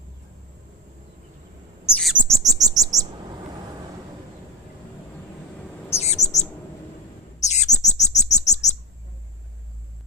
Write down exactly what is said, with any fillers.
(no speech)